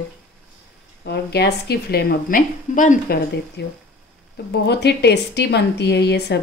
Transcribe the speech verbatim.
और गैस की फ्लेम अब मैं बंद कर देती हूँ। तो बहुत ही टेस्टी बनती है ये सब्जी।